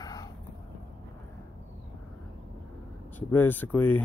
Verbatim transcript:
So basically